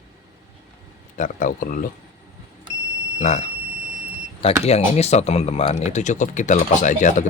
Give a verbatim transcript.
Ntar tahu dulu. Nah, kaki yang ini stop teman-teman, itu cukup kita lepas aja atau